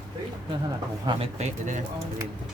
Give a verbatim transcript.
เครื่องเท่าไหร่ผมพาไม่เป๊ะเลยได้